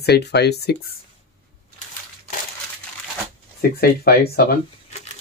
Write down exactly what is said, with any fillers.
eight five six, six eight five seven,